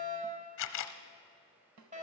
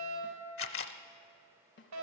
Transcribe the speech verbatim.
(no speech)